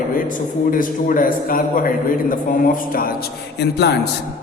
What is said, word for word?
So food is stored as carbohydrate in the form of starch in plants.